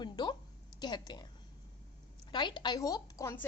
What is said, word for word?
Window कहते हैं। Right, I hope concept